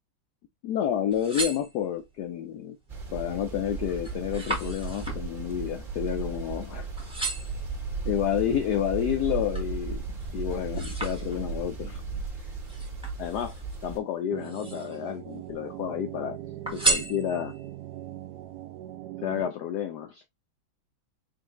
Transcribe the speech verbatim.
No, lo diría más porque mm, para no tener que tener otro problema más en mi vida. Sería como evadir, evadirlo y, y bueno, sea problema de otro. Además, tampoco abrir una nota de alguien que lo dejó ahí para que cualquiera se haga problemas.